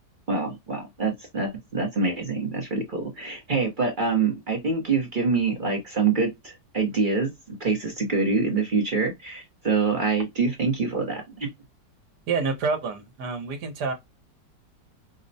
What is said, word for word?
Wow, wow, that's that's that's amazing. That's really cool. Hey, but um, I think you've given me like some good ideas, places to go to in the future. So I do thank you for that. Yeah, no problem. Um, we can talk